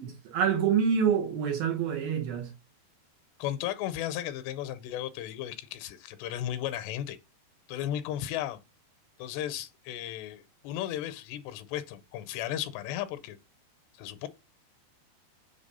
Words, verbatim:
¿Es algo mío o es algo de ellas? Con toda confianza que te tengo, Santiago, te digo de que, que, se- que tú eres muy buena gente, tú eres muy confiado. Entonces, eh, uno debe, sí, por supuesto, confiar en su pareja porque se supone